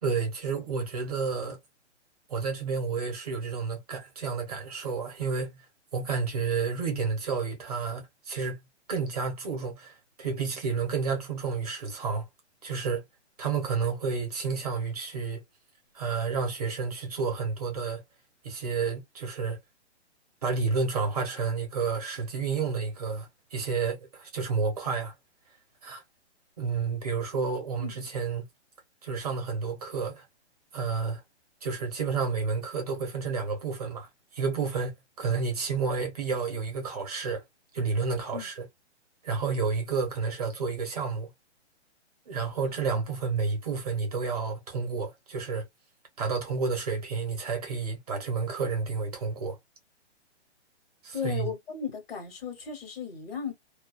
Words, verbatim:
对，其实我觉得我在这边我也是有这种的感这样的感受啊，因为我感觉瑞典的教育它其实更加注重，比比起理论更加注重于实操，就是他们可能会倾向于去呃让学生去做很多的一些就是把理论转化成一个实际运用的一个一些就是模块啊。嗯，比如说我们之前就是上的很多课，呃，就是基本上每门课都会分成两个部分嘛，一个部分可能你期末也必要有一个考试，就理论的考试，然后有一个可能是要做一个项目，然后这两部分每一部分你都要通过，就是达到通过的水平，你才可以把这门课认定为通过。所对，以。我跟你的感受确实是一样